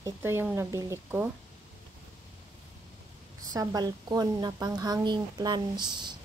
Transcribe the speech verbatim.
Ito yung nabili ko sa balkon na panghanging plants.